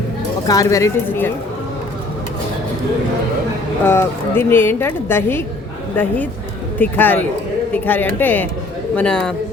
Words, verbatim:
ఒక ఆరు వెరైటీస్ ఇచ్చారు. దీన్ని ఏంటంటే దహి దహి తిఖారి తిఖారి అంటే మన